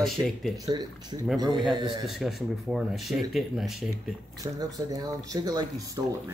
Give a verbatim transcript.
I shaked it. Trade it trade, Remember yeah. we had this discussion before, and I shaked it and I shaked it. Turn it upside down. Shake it like you stole it, man.